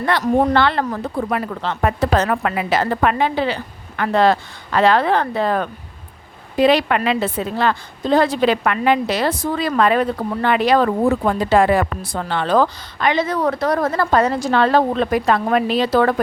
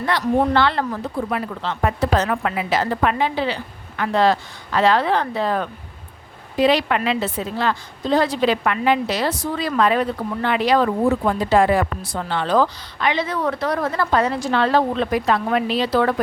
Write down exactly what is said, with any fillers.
மூணு நாள் நம்ம வந்து குர்பானி கொடுக்கலாம். பத்து பதினொன்று பன்னெண்டு அந்த பன்னெண்டு அந்த அதாவது அந்த பிறை பன்னெண்டு சரிங்களா, துல்ஹஜ் பிறை பன்னெண்டு சூரியன் மறைவதற்கு முன்னாடியே அவர் ஊருக்கு வந்துட்டார் அப்படின்னு சொன்னாலோ, அல்லது ஒருத்தவர் வந்து நான் பதினஞ்சு நாள் தான் ஊரில் போய் தங்குவேன் நீயத்தோடு